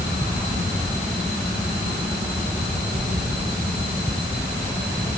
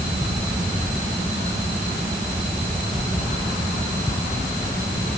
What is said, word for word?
(no speech)